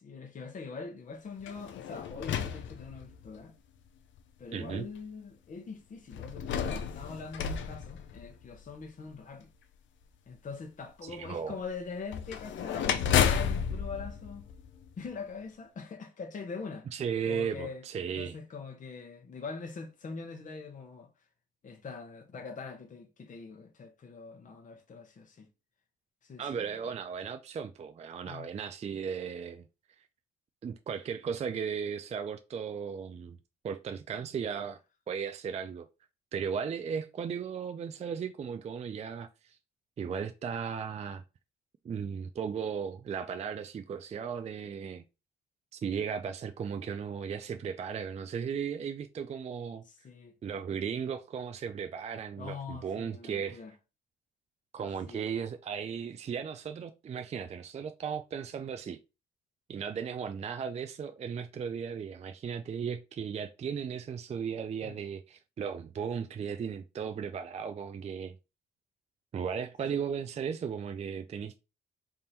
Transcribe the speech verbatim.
Sí, es que pasa que igual, igual son yo, o sea, obviamente hay que tener una pistola, pero igual uh-huh. es difícil, ¿no? Porque estamos hablando de un caso en el que los zombies son rápidos. Entonces tampoco sí, puedes no. como detenerte, ¿cachai? Un puro balazo en la cabeza, ¿cachai? De una. Sí, que, sí. Entonces como que, igual en ese son yo necesitaría como esta la katana que te, que te digo, ¿cachai? Pero no, una pistola sí o sí. sí ah, sí. Pero es una buena opción, pues, es una buena así de... Cualquier cosa que sea corto, corto alcance ya puede hacer algo. Pero igual es cuático pensar así, como que uno ya igual está un poco la palabra psicoseado de si llega a pasar como que uno ya se prepara. No sé si habéis visto como sí. los gringos cómo se preparan, no, los búnkers. Sí, como que ellos ahí, si ya nosotros, imagínate, nosotros estamos pensando así. Y no tenemos nada de eso en nuestro día a día. Imagínate ellos que ya tienen eso en su día a día de los bunkers, ya tienen todo preparado, como que igual es cuático pensar eso, como que tenéis